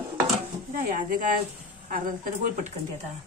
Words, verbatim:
आधी काय अर्धा तासाने होईल पटकन ते आता.